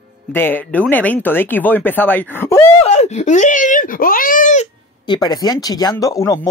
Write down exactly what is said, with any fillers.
de, de un evento de Xbox empezaba a ir... Y parecían chillando unos